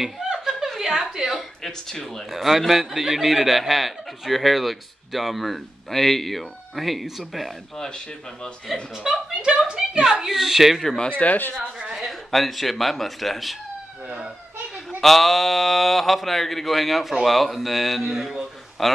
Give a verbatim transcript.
We have to. It's too late. I meant that you needed a hat because your hair looks dumber. I hate you. I hate you so bad. Oh, I shaved my mustache. So. Don't, don't take you out your. Shaved your mustache? I didn't shave my mustache. Yeah. Uh, Huff and I are gonna go hang out for a while, and then. Yeah,